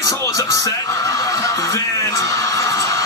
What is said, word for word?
It's all as upset, then